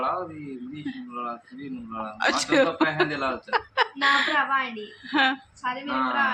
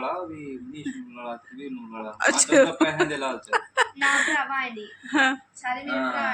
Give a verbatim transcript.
ਲਾ ਵੀ ਮਨੀਸ਼ ਨੂੰ ਲਾ ਤਵੀਰ ਨੂੰ ਲਾ ਮੈਂ ਤਾਂ ਪੈਸੇ ਦੇ ਲਾਲਚ ਨਾ ਭਰਾਵਾ ਐ ਨਹੀਂ ਸਾਰੇ ਮੇਰੇ ਭਰਾ